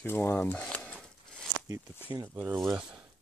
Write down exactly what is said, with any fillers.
to um, eat the peanut butter with.